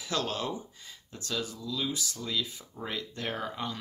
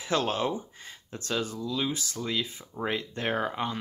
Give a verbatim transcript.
pillow that says loose leaf right there on